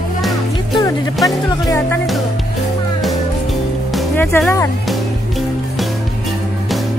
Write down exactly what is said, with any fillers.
Itu loh di depan itu loh kelihatan itu. Dia jalan.